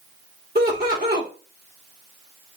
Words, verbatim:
(no speech)